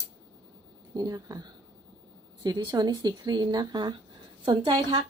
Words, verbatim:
นี่นะคะสีที่โชว์นี่สีครีมนะคะสนใจทัก